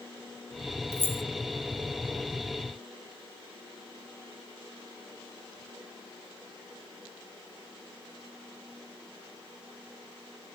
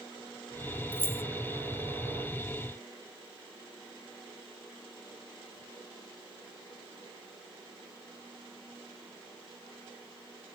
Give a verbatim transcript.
(no speech)